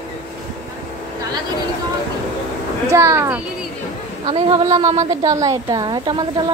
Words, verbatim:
যা আমি ভাবলাম আমাদের ডালা, এটা এটা আমাদের ডালা